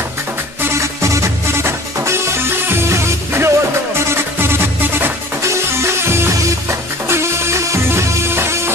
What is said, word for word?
(no speech)